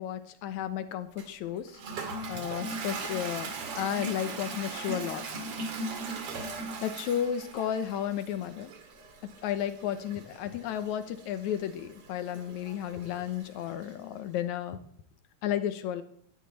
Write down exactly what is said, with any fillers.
watch. I have my comfort shows. Uh, spec- uh, I like watching a show a lot. That show is called How I Met Your Mother. I I like watching it. I think I watch it every other day while I'm maybe having lunch or, or dinner. I like the show.